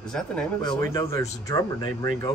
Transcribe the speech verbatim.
Is that the name of the Well, song? We know there's a drummer named Ringo